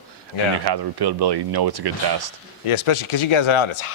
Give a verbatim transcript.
yeah. and you have the repeatability, you know it's a good test. Yeah, especially because you guys are out, it's